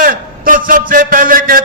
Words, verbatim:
तो सबसे पहले कहते